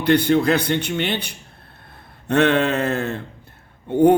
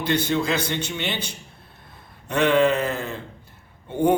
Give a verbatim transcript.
aconteceu recentemente, é, o